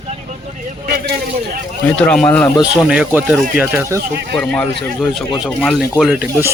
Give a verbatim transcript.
મિત્રો, આ માલના બસો ને એકોતેર રૂપિયા થયા છે. સુપર માલ છે, જોઈ શકો છો. માલની ક્વોલિટી બસો